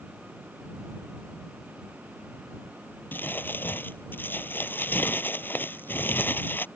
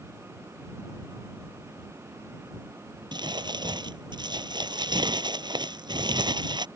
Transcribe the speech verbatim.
(no speech)